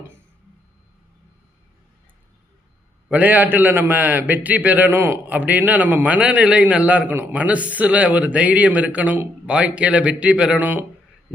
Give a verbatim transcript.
விளையாட்டில் நம்ம வெற்றி பெறணும் அப்படின்னா நம்ம மனநிலை நல்லா இருக்கணும், மனசில் ஒரு தைரியம் இருக்கணும், வாழ்க்கையில் வெற்றி பெறணும்,